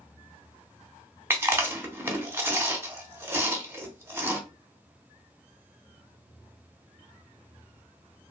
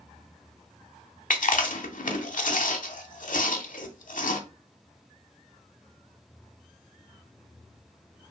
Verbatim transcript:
(no speech)